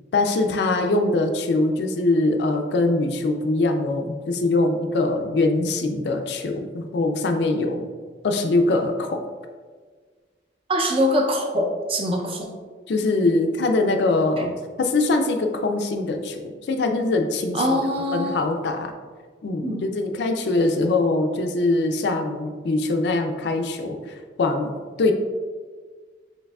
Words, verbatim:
但是它用的球就是呃跟羽球不一样哦，就是用一个圆形的球，然后上面有二十六个孔，二十六个孔，什么孔？就是它的那个它是算是一个空心的球，所以它就是很轻松的，很哦，好打。嗯，就是你开球的时候，就是像羽球那样开球，往对